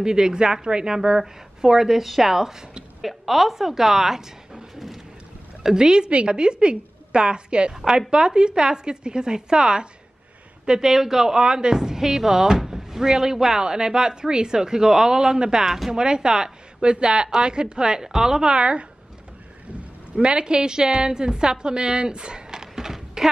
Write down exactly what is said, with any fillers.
be the exact right number for this shelf. I also got these big, these big baskets. I bought these baskets because I thought that they would go on this table really well, and I bought three so it could go all along the back. And what I thought was that I could put all of our medications and supplements,